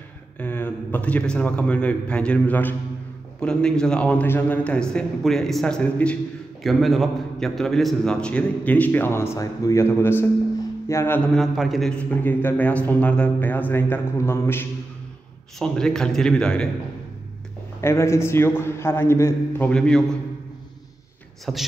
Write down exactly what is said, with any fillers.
Ee, batı cephesine bakan böyle bir penceremiz var. Buranın en güzel avantajlarından bir tanesi de buraya isterseniz bir gömme dolap yaptırabilirsiniz alt şeyde. Geniş bir alana sahip bu yatak odası. Yerler laminat parkede, süpürgelikler beyaz tonlarda, beyaz renkler kullanılmış. Son derece kaliteli bir daire. Evrak eksiği yok, herhangi bir problemi yok. Satış